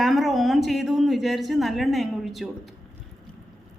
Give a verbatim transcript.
Camera on ചെയ്തു എന്ന് വിചാരിച്ച് നല്ലെണ്ണ അങ്ങ് ഒഴിച്ചു കൊടുത്തു.